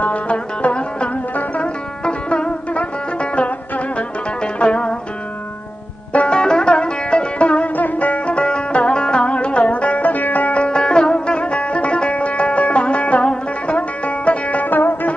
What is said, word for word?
(no speech)